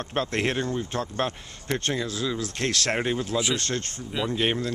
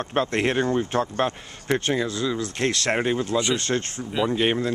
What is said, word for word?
Talked about the hitting we've talked about pitching, as it was the case Saturday with Leatherstitch, yeah. one game and then